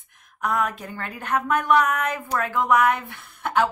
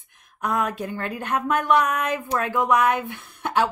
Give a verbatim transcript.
uh, getting ready to have my live where I go live at